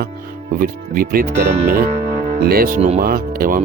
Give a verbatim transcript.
विपरीत क्रम में लेस नुमा एवं